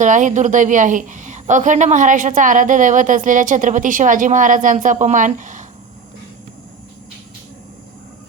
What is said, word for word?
हे दुर्दैवी आहे. अखंड महाराष्ट्राचा आराध्य दैवत असलेल्या छत्रपती शिवाजी महाराजांचा अपमान